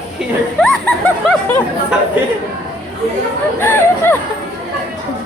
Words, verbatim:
Here.